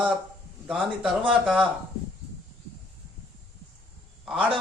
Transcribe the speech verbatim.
దాని తర్వాత ఆడ